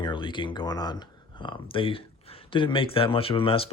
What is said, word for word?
or leaking going on. Um, they didn't make that much of a mess, but